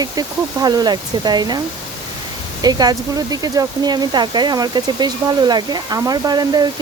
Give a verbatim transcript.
দেখতে খুব ভালো লাগছে, তাই না? এই গাছগুলোর দিকে যখনই আমি তাকাই আমার কাছে বেশ ভালো লাগে। আমার বারান্দায়